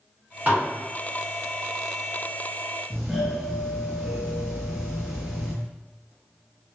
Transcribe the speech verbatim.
(no speech)